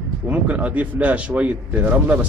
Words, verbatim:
وممكن اضيف لها شويه رمله بس